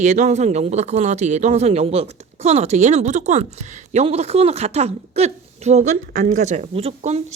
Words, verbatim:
얘도 항상 영보다 크거나 같아. 얘도 항상 영보다 크거나 같아. 얘는 무조건 영보다 크거나 같아. 끝. 부억은 안 가져요. 무조건